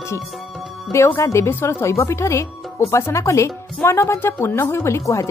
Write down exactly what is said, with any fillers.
देवगाँ देवेश्वर शैवपीठरे उपासना कले मनोवांछा पूर्ण हुए बोली कहुए।